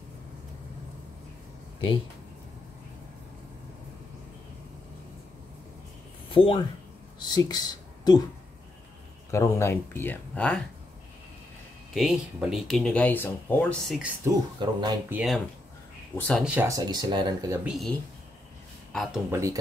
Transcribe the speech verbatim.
Okay. four six two. Karong nine p m ha? Okay, balikin nyo guys ang four six two karong nine p m Usan siya sa gisaliran kagabi. Atong balikan